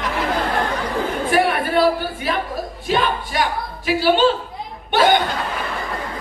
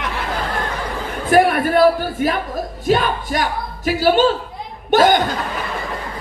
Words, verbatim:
Saya nggak jelas tuh siap, siap, siap. Cing lemut.